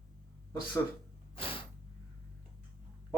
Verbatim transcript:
Nasıl?